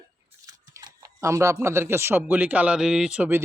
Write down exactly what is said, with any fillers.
আমরা আপনাদেরকে সবগুলি কালারেরই ছবি